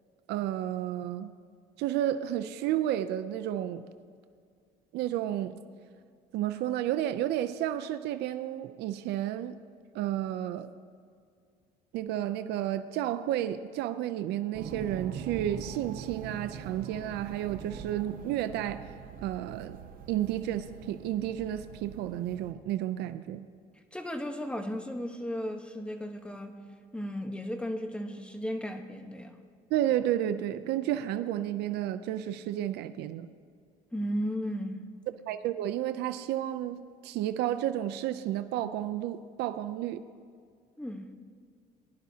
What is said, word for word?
呃，就是很虚伪的那种，那种怎么说呢？有点有点像是这边以前呃那个那个教会教会里面的那些人去性侵啊、强奸啊，还有就是虐待呃 indigenous pe indigenous people 的那种那种感觉。这个就是好像是不是是这个这个，嗯，也是根据真实事件改编的呀？对对对对对，根据韩国那边的真实事件改编的。嗯，就拍这个，因为他希望提高这种事情的曝光度、曝光率。嗯。